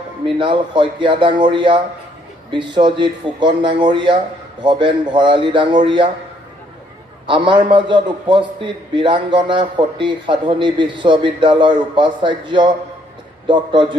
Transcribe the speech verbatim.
মৃণাল শইকীয়া ডাঙৰীয়া, বিশ্বজিৎ ফুকন ডাঙৰীয়া, ভৱেন ভৰালী ডাঙৰীয়া, আমাৰ মাজত উপস্থিত বীৰাংগনা সতী সাধনী বিশ্ববিদ্যালয়ৰ উপাচাৰ্য ডক্টৰ